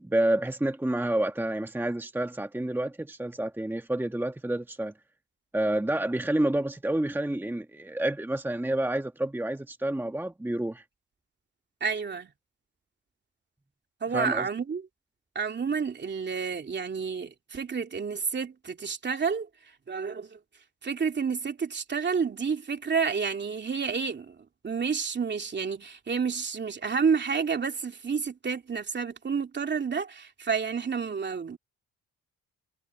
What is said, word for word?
ب بحيث إنها تكون معاها وقتها، يعني مثلًا هي عايزة تشتغل ساعتين دلوقتي هتشتغل ساعتين، هي فاضية دلوقتي فتقدر تشتغل. آآ ده بيخلّي الموضوع بسيط أوي، بيخلّي إن عبء مثلًا إن هي بقى عايزة تربّي وعايزة تشتغل مع بعض بيروح. أيوه. هو فاهمة قصدي؟ عمومًا عمومًا ال يعني فكرة إن الست تشتغل فكرة إن الست تشتغل دي فكرة يعني هي إيه مش مش يعني هي مش مش أهم حاجة، بس في ستات نفسها بتكون مضطرة لده، فيعني إحنا ما